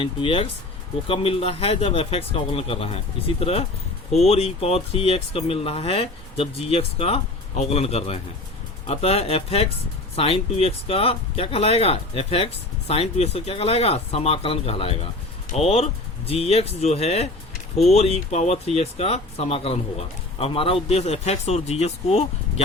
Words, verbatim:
To x वो कब मिल रहा है, जब एफ एक्स का अवकलन कर रहा है। इसी तरह four E power three x कब मिल रहा है, जब जी एक्स का अवकलन कर रहे हैं। अतः F x sign to x का क्या कहलाएगा, F x sign to x का क्या कहलाएगा, समाकलन कहलाएगा। और जी एक्स जो है four E power three x का समाकलन होगा। अब हमारा उद्देश्य एफ एक्स और जी एक्स को